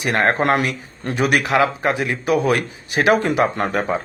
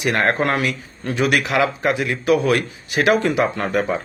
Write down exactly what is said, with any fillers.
না। এখন আমি যদি খারাপ কাজে লিপ্ত হই সেটাও কিন্তু আপনার ব্যাপার।